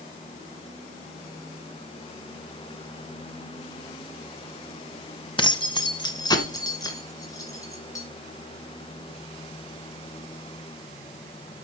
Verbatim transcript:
(no speech)